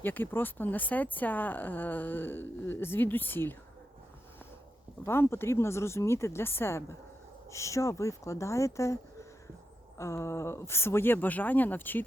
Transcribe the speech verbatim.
який просто несеться звідусіль. Вам потрібно зрозуміти для себе, що ви вкладаєте в своє бажання навчитися